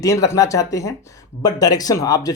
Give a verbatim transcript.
ten रखना चाहते हैं बट डायरेक्शन आप